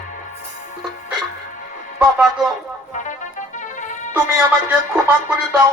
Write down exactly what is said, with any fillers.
বাবা গো, তুমি আমাকে ক্ষমা করে দাও।